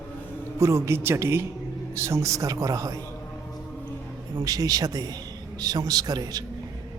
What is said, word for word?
পুরো গির্জাটি সংস্কার করা হয় এবং সেই সাথে সংস্কারের